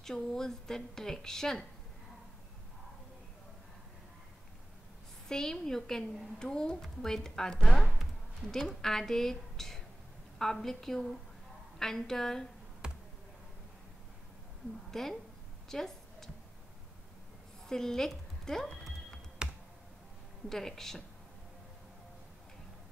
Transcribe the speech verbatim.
chose the direction. Same you can do with other. Dim edit, oblique, enter, then just select the direction.